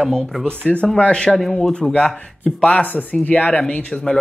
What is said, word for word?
a mão para você, você não vai achar nenhum outro lugar que passa assim diariamente as melhores